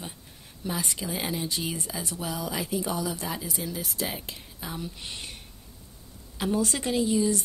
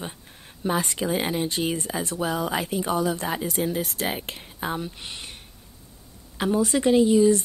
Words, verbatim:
masculine energies as well. I think all of that is in this deck. Um, I'm also going to use